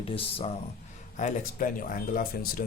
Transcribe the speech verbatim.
This uh, I'll explain you angle of incidence